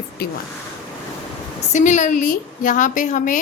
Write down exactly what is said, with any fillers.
Fifty one. Similarly यहाँ पे हमें